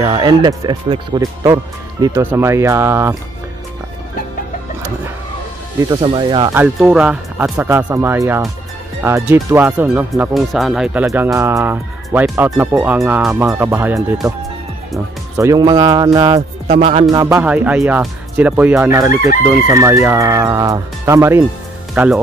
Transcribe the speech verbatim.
uh, N L E X S L E X connector dito sa may uh, dito sa may uh, Altura at saka sa may uh, uh, G Tuason, no, na kung saan ay talagang uh, wipe out na po ang uh, mga kabahayan dito, no. So yung mga natamaan na bahay ay uh, sila po uh, na-relocate doon sa may uh, Tamarin, Caloocan.